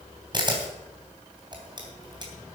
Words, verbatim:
(no speech)